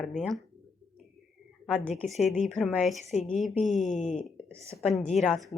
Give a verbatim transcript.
ਕਰਦੇ ਹਾਂ। ਅੱਜ ਕਿਸੇ ਦੀ ਫਰਮਾਇਸ਼ ਸੀਗੀ ਵੀ ਸਪੰਜੀ ਰਸ